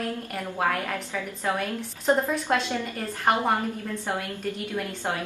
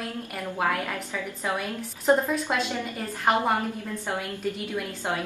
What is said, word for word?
and why I've started sewing. So the first question is, how long have you been sewing? Did you do any sewing